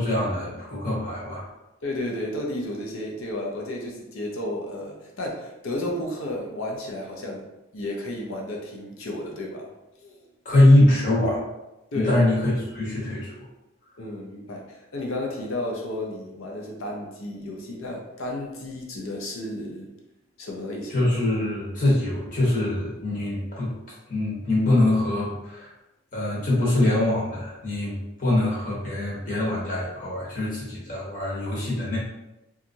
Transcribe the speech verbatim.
这样的扑克牌吧。对对对，斗地主这些这个玩过，这就是节奏呃，但德州扑克玩起来好像也可以玩的挺久的，对吧？可以一直玩，但是对，你可以随时退出。嗯，明白。那你刚刚提到说你玩的是单机游戏，那单机指的是什么类型就的？是自己，就是你不，嗯，你不能和，呃，这不是联网的，你不能和别人别的玩家一块玩，就是自己在玩游戏的内。